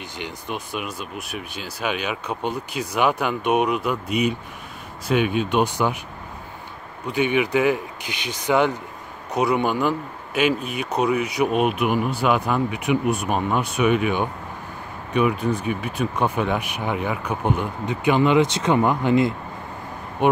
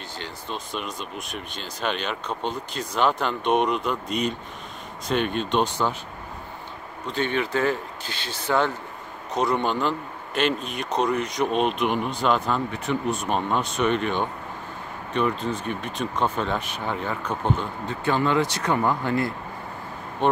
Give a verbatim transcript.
Dostlarınızla buluşabileceğiniz her yer kapalı ki zaten doğru da değil sevgili dostlar. Bu devirde kişisel korumanın en iyi koruyucu olduğunu zaten bütün uzmanlar söylüyor. Gördüğünüz gibi bütün kafeler, her yer kapalı. Dükkanlar açık ama hani